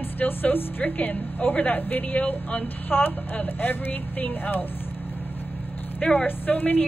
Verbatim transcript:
Still so stricken over that video on top of everything else. There are so many